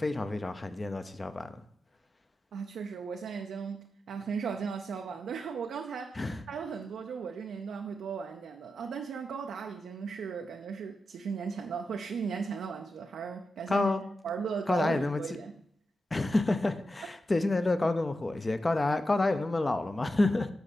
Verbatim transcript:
非常非常罕见到七巧板了。啊，确实，我现在已经啊很少见到七巧板，但是我刚才还有很多，就是我这个年龄段会多玩一点的啊。但其实高达已经是感觉是几十年前的或十几年前的玩具了，还是感谢高玩乐高高会达有那么近？多一点。对，现在乐高更火一些，高达高达有那么老了吗？